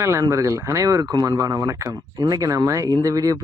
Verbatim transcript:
நண்பர்கள் அனைவருக்கும் அன்பான வணக்கம். இன்னைக்கு நம்ம இந்த வீடியோ